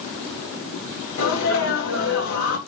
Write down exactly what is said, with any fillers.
(no speech)